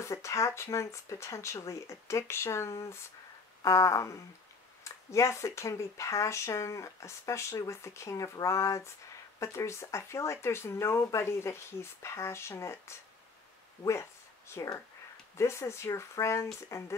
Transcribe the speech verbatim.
attachments, potentially addictions. Um, yes, it can be passion, especially with the King of Rods. But there's, I feel like there's nobody that he's passionate with here. This is your friends, and